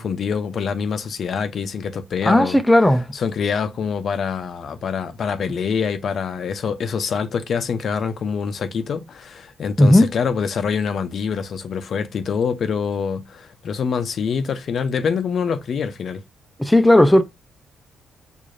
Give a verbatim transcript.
confundido por la misma sociedad que dicen que estos Ah, sí, perros claro. son criados como para, para, para pelea y para eso, esos saltos que hacen que agarran como un saquito. Entonces, Ujú. claro, pues desarrollan una mandíbula, son súper fuertes y todo, pero, pero son mansitos al final. Depende cómo uno los cría al final. Sí, claro, son